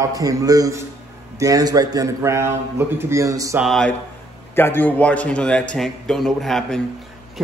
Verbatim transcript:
came loose. Dan's right there on the ground, looking to be on the side. Got to do a water change on that tank. Don't know what happened.